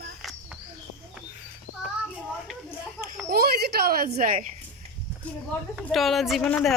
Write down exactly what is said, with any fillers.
ওই যে টলার যায় টলার জীবনে